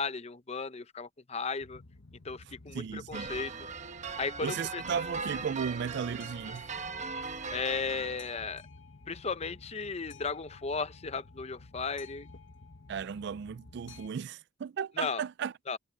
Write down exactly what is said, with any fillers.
Legião Urbana, e eu ficava com raiva, então eu fiquei com muito sim, preconceito. Sim. Aí, quando Você eu comecei... escutava o que como um metaleirozinho? É... Principalmente Dragon Force, Rhapsody of Fire. Caramba, muito ruim. Não, não.